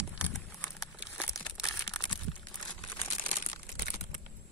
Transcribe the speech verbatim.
(no speech)